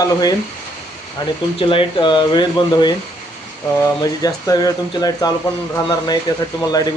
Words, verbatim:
चालू होईल आणि तुमची लाईट वेळेत बंद होईल, म्हणजे जास्त वेळ तुमची लाईट चालू पण राहणार नाही, त्यासाठी तुम्हाला लाईट